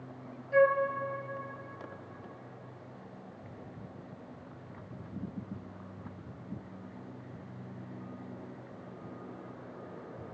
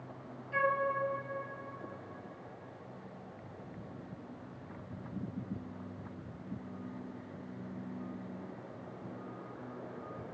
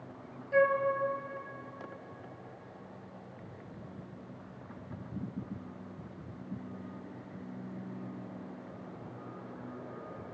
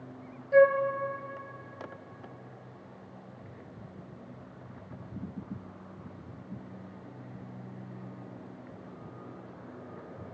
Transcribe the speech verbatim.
(no speech)